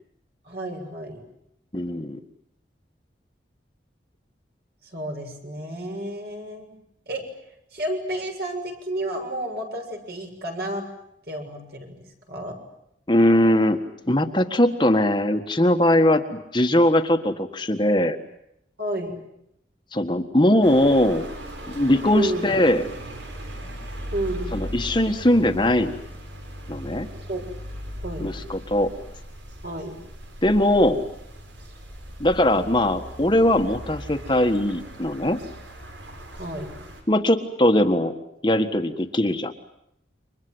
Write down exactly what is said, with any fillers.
はいはい。うん。そうですね。え、俊平さん的にはもう持たせていいかなって思ってるんですか？うーん、またちょっとね、うちの場合は事情がちょっと特殊で、はい。その、もう、離婚しうん。て、うん。その、一緒に住んでないのね、そう。はい。息子と。はい。でも、だからまあ、俺は持たせたいのね。はい。まあ、ちょっとでもやりとりできるじゃん。